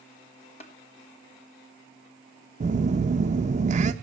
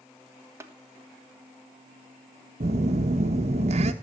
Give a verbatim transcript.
(no speech)